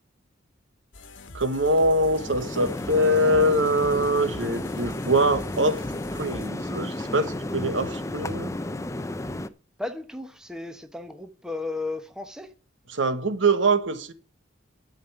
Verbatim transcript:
Comment ça s'appelle? euh, J'ai pu voir Offspring. Je sais pas si tu connais Offspring. Pas du tout. C'est c'est un groupe euh, français? C'est un groupe de rock aussi.